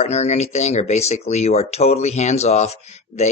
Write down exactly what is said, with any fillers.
partnering or anything, or basically you are totally hands off. They